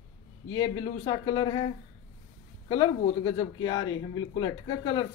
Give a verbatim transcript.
ये ब्लू सा कलर है, कलर बहुत गजब के आ रहे हैं, बिल्कुल हटकर कलर